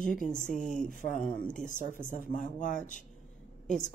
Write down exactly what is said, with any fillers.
As you can see from the surface of my watch, it's